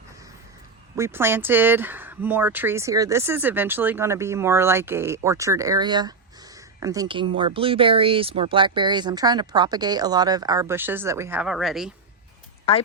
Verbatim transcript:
We planted more trees here. This is eventually going to be more like a orchard area. I'm thinking more blueberries, more blackberries. I'm trying to propagate a lot of our bushes that we have already. I